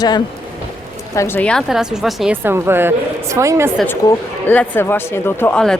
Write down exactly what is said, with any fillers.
Także ja teraz już właśnie jestem w swoim miasteczku, lecę właśnie do toalety.